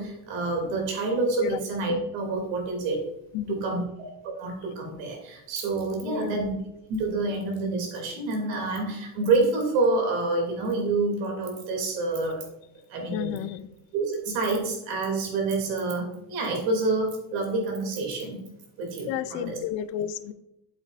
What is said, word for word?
uh, the child also gets an idea about what is it to compare or not to compare. So yeah, that brings me to the end of the discussion, and uh, I'm, I'm grateful for uh, you know you brought out this. Uh, I mean, Mm-hmm. those insights as well as uh, yeah, it was a lovely conversation with you Yeah, on same, this. same. It was